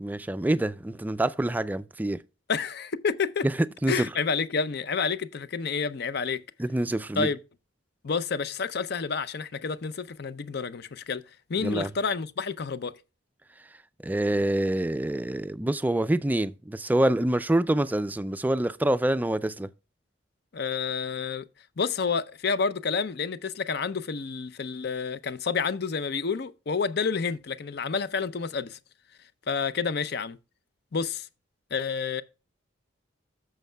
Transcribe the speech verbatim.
ماشي يا عم، ايه ده؟ انت انت عارف كل حاجه يا عم، في ايه؟ كده اتنين صفر. عيب عليك يا ابني، عيب عليك، انت فاكرني ايه يا ابني؟ عيب عليك. اتنين صفر ليك. طيب بص يا باشا، اسالك سؤال سهل بقى عشان احنا كده اتنين صفر، فانا هديك درجه مش مشكله. مين يلا اللي يا عم. اخترع المصباح الكهربائي؟ آه، بص هو في اتنين، بس هو المشهور توماس اديسون، بس هو اللي اخترعه فعلا هو تسلا. أه بص، هو فيها برضو كلام، لان تسلا كان عنده في ال... في ال... كان صبي عنده زي ما بيقولوا، وهو اداله الهنت، لكن اللي عملها فعلا توماس اديسون. فكده ماشي يا عم. بص، أه